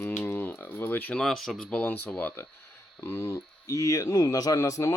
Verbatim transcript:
величина, щоб збалансувати. І, ну, на жаль, нас немає.